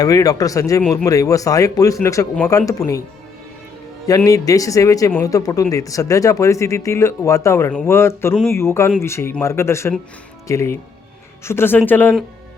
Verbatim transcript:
यावेळी डॉक्टर संजय मुरमुरे व सहाय्यक पोलीस निरीक्षक उमाकांत पुणे यांनी देशसेवेचे महत्त्व पटवून देत सध्याच्या परिस्थितीतील वातावरण व तरुण युवकांविषयी मार्गदर्शन केले. सूत्रसंचालन